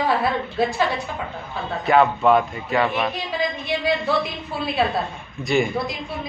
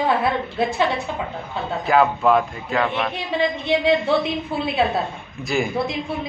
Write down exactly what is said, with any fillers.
हर गच्छा गच्छा पड़ता फलता। क्या बात है, क्या बात है। ये मेरे दो तीन फूल निकलता था जी, दो तीन फूल